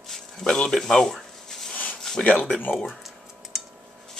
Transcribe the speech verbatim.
How about a little bit more? We got a little bit more.